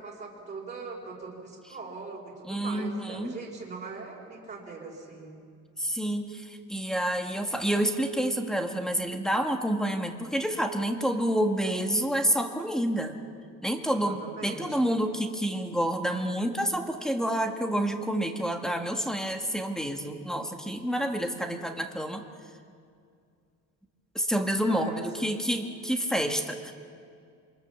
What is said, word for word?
passava toda para toda psicóloga e tudo mais. Uhum. Gente, não é brincadeira assim. Sim, e aí eu, fa- e eu expliquei isso pra ela, eu falei, mas ele dá um acompanhamento, porque de fato nem todo obeso é só comida. Nem todo, nem todo Exatamente. mundo que, que engorda muito é só porque go- ah, que eu gosto de comer, que eu, ah, meu sonho é ser obeso. Nossa, que maravilha ficar deitado na cama, ser obeso É, mórbido, que, que, que festa.